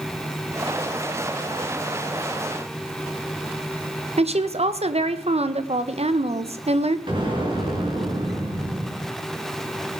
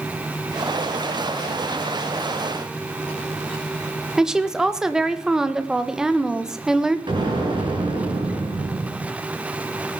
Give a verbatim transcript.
And she was also very fond of all the animals and learned